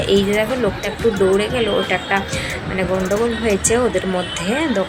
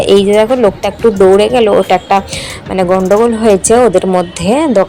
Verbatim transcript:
এই যে দেখো লোকটা একটু দৌড়ে গেল, ওটা একটা মানে গন্ডগোল হয়েছে ওদের মধ্যে।